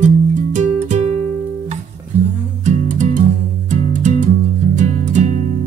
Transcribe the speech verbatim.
(no speech)